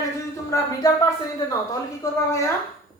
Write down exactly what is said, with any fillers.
যদি তোমরা metre per সেকেন্ডে নাও তাহলে কি করবা ভাইয়া